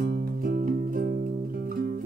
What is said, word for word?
(no speech)